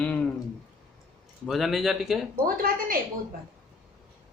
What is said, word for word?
हम्म भोजन नहीं जा टिके बहुत बात नहीं बहुत बात